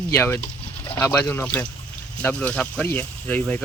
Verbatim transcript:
ગયા હવે આ બાજુનો આપણે ડાબલો સાફ કરીએ. જયભાઈ